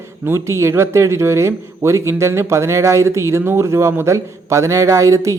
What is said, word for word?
നൂറ്റി എഴുപത്തേഴ് രൂപ വരെയും ഒരു ക്വിൻ്റലിന് പതിനേഴായിരത്തി ഇരുന്നൂറ് രൂപ മുതൽ പതിനേഴായിരത്തി